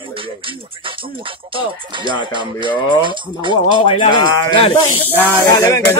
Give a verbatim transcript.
Ya cambió. Vamos a bailar. Dale, dale, dale, venga.